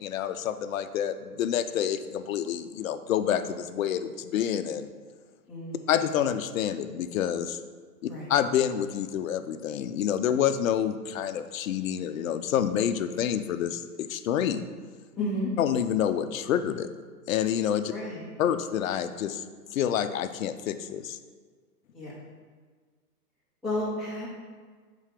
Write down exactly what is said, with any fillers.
you know, or something like that, the next day it can completely, you know, go back to this way it's been. And mm-hmm. I just don't understand it because right. I've been with you through everything. You know, there was no kind of cheating or, you know, some major thing for this extreme. Mm-hmm. I don't even know what triggered it. And, you know, it just right. hurts that I just feel like I can't fix this. Yeah. Well, Pat,